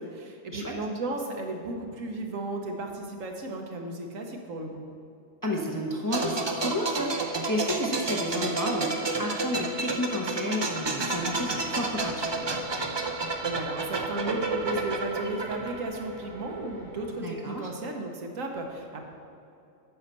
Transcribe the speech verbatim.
Et puis Chouette. l'ambiance, elle est beaucoup plus vivante et participative, hein, qu'un musée classique pour le coup. Ah mais ça donne trop envie, c'est trop bien ça. Et est-ce que tu sais s'il y a des endroits où on peut apprendre des techniques anciennes et s'inventer sa propre peinture? Ouais, alors certains lieux proposent des ateliers de fabrication de pigments ou d'autres techniques D'accord. anciennes, donc c'est top.